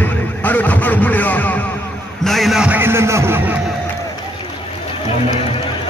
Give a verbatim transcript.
ado ta fara budewa la ilaha illallah